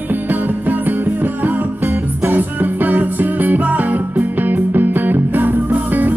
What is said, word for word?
(no speech)